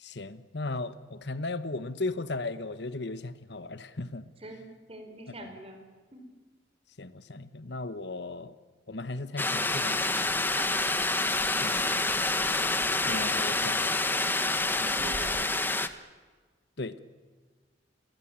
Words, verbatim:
行，那我看那要不我们最后再来一个，我觉得这个游戏还挺好玩的。行，给你想一个。嗯，行，我想一个，那我我们还是猜城市吧。嗯，对，